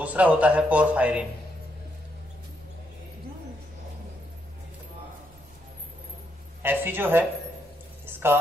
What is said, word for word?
दूसरा होता है पोरफायरिन। एफी जो है इसका